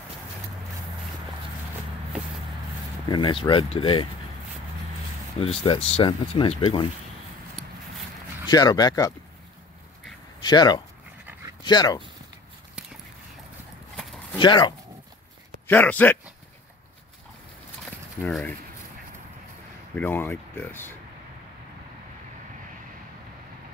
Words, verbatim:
Got a nice red today. Just that scent. That's a nice big one. Shadow, back up. Shadow. Shadow. Shadow. Shadow, sit. All right. We don't want like this.